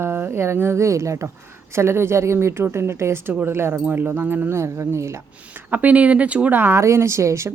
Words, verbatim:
ഇറങ്ങുകയില്ല കേട്ടോ. ചിലർ വിചാരിക്കും ബീറ്റ്റൂട്ടിൻ്റെ ടേസ്റ്റ് കൂടുതൽ ഇറങ്ങുമല്ലോ, അങ്ങനെയൊന്നും ഇറങ്ങുകയില്ല. അപ്പോൾ ഇനി ഇതിൻ്റെ ചൂട് ആറിയതിന് ശേഷം